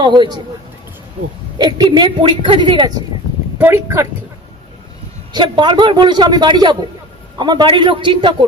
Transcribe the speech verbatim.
হয়েছে। একটি মেয়ে পরীক্ষা দিতে গেছে, পরীক্ষার্থী, সে বারবার বলেছে আমি বাড়ি যাব, আমার বাড়ির লোক চিন্তা করবে।